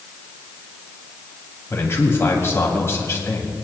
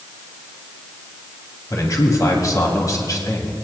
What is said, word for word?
But in truth I saw no such thing.